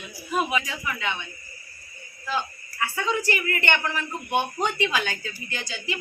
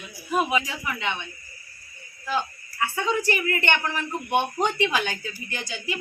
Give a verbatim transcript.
हाँ बंद थंडा तो आशा करूँ भिडियो आपण मानक बहुत ही भल लगे भिडियो जदि